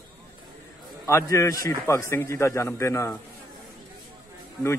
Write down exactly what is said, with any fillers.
ਅੱਜ ਸ਼ਹੀਦ ਭਗਤ ਸਿੰਘ ਜੀ ਦਾ ਜਨਮ ਦਿਨ ਨੂੰ